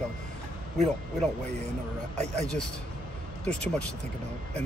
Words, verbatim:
So we don't we don't weigh in, or I, I just there's too much to think about. And